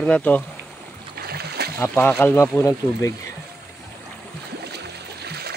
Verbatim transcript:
na to, napakakalma po ng tubig.